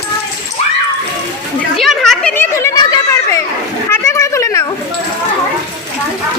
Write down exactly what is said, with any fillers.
জীবন হাতে নিয়ে তুলে নাও, যা পারবে হাতে করে তুলে নাও।